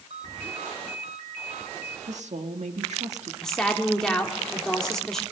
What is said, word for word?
The soul may be trusted. A saddening doubt, a dull suspicion.